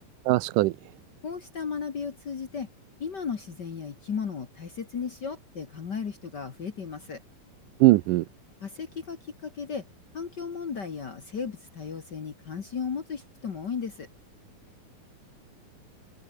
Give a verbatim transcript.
確かに。こうした学びを通じて、今の自然や生き物を大切にしようって考える人が増えています。うんうん。化石がきっかけで環境問題や生物多様性に関心を持つ人も多いんです。